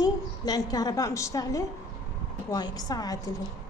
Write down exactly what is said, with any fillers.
لان الكهرباء مشتعله هواي هسه اعدلها.